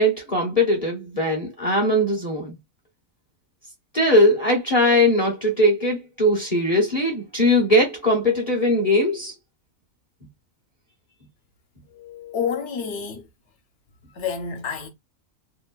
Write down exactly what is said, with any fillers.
Get competitive when I'm on the zone. Still, I try not to take it too seriously. Do you get competitive in games? Only when I